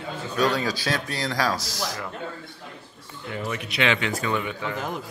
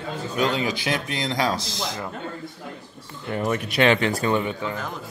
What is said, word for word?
Building a champion house. Yeah, yeah, like a champion's gonna live it there.